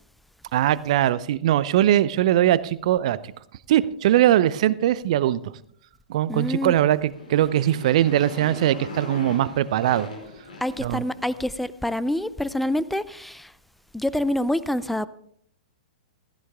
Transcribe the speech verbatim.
Ah, claro, sí. No, yo le, yo le doy a chicos, a chicos. Sí, yo le doy a adolescentes y adultos. Con, con chicos, la Mm, verdad que creo que es diferente la enseñanza y hay que estar como más preparado, hay que estar, ¿no? ma- hay que ser, para mí personalmente, yo termino muy cansada